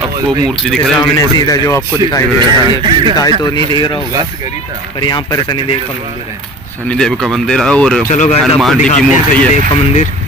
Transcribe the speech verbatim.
आपको मूर्ति दिख रहा है सामने सीधा जो आपको दिखाई दे रहा है, दिखाई तो नहीं दे रहा होगा पर यहाँ पर शनिदेव का मंदिर है, शनिदेव का मंदिर है और हनुमान जी की मूर्ति है का मंदिर।